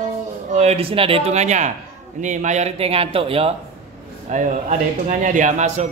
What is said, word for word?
Oh, di sini ada hitungannya. Ini mayoritas ngantuk ya. Ayo, ada hitungannya dia masuk